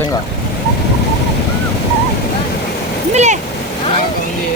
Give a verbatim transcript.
Enggak. Milih.